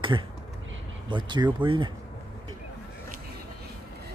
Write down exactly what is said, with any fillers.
이렇게 멋지게 보이네.